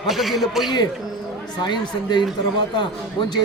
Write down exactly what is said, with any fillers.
పక్కకి వెళ్ళిపోయి సాయం సంధ్య అయిన తర్వాత మంచి